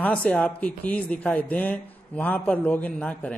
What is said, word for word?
जहाँ से आपकी कीज़ दिखाई दें वहाँ पर लॉगिन ना करें।